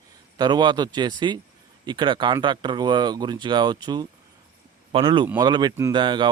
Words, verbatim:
తరువాత వచ్చేసి ఇక్కడ కాంట్రాక్టర్ గురించి కావచ్చు, పనులు మొదలుపెట్టిన